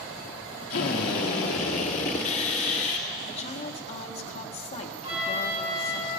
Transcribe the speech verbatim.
A child's eyes caught sight of the door of the